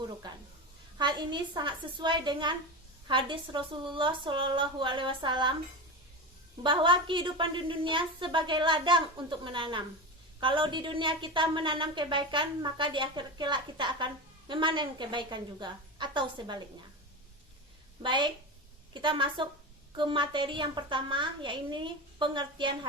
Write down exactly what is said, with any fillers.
keburukan. Hal ini sangat sesuai dengan hadis Rasulullah shallallahu alaihi wasallam bahwa kehidupan di dunia sebagai ladang untuk menanam. Kalau di dunia kita menanam kebaikan, maka di akhir kelak kita akan memanen kebaikan juga, atau sebaliknya. Baik, kita masuk ke materi yang pertama, yaitu pengertian